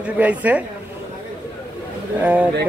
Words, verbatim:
আইছে